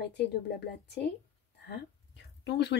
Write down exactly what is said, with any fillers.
arrêter de blablater. Hein. Donc je vous